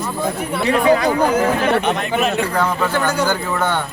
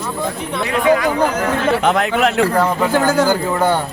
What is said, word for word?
ఆ మైకులు అందరికి కూడా